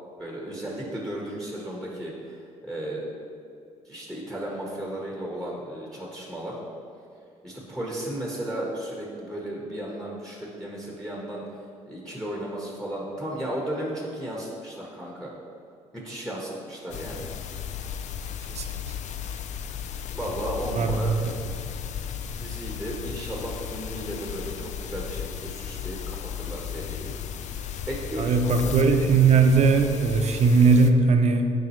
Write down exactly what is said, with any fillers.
böyle özellikle dördüncü sezondaki e, işte İtalyan mafyalarıyla olan e, çatışmalar. İşte polisin mesela sürekli böyle bir yandan rüşvet yemesi, bir yandan ikili oynaması falan. Tam ya o dönemi çok iyi yansıtmışlar kanka. Müthiş yansıtmışlar yani. Vallahi onlara diziydi. İnşallah önünde de böyle çok güzel bir şekilde süsleyip kapatırlar seriyi. Evet, bak böyle filmlerde, filmlerin hani